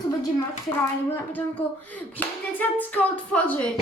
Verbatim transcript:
co będziemy otwierali, bo na początku musimy tę cackę otworzyć.